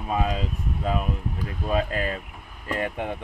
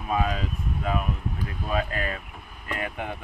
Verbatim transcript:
Mas daw, hindi ko eh, eh,